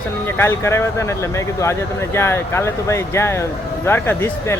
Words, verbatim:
કાલ કરાવ્યા હતા ને એટલે મેં કીધું આજે તમને જ્યાં કાલે તો ભાઈ જ્યાં દ્વારકાધીશ ને